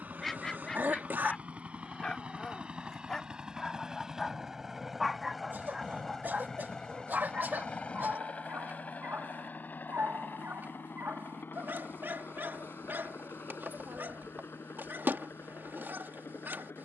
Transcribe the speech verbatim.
(no speech)